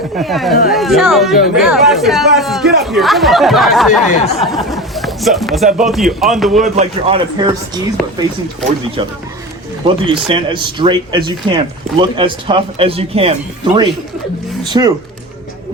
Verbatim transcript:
No, no. Glasses, glasses, get up here. Come on, glasses. So, let's have both of you on the wood like you're on a pair of skis, but facing towards each other. Both of you stand as straight as you can. Look as tough as you can. Three, two,